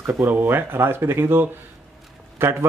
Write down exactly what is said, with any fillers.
इसका पूरा वो है। इस पे देखेंगे तो कट